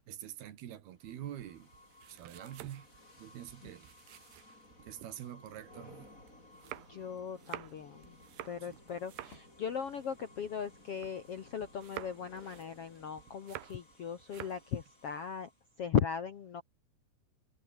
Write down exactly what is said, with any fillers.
estés tranquila contigo y pues adelante. Yo pienso que, que estás en lo correcto. Yo también, pero espero, yo lo único que pido es que él se lo tome de buena manera y no como que yo soy la que está cerrada en no.